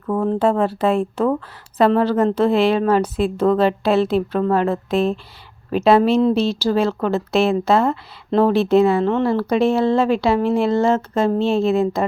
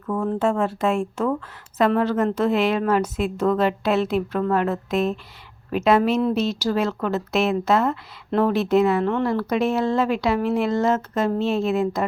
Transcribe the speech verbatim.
ಅಂತ ಬರ್ತಾಯಿತ್ತು. ಸಮರ್ಗಂತೂ ಹೇಳಿ ಮಾಡಿಸಿದ್ದು ಗಟ್ ಹೆಲ್ತ್ ಇಂಪ್ರೂವ್ ಮಾಡುತ್ತೆ, ವಿಟಮಿನ್ ಬಿ ಟ್ವೆಲ್ವ್ ಕೊಡುತ್ತೆ ಅಂತ ನೋಡಿದ್ದೆ ನಾನು. ನನ್ನ ಕಡೆ ಎಲ್ಲ ವಿಟಮಿನ್ ಎಲ್ಲ ಕಮ್ಮಿ ಆಗಿದೆ ಅಂತ